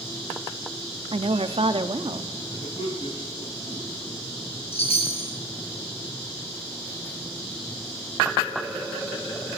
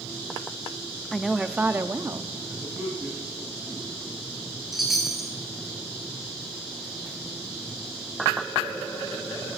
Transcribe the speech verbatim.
I know her father well.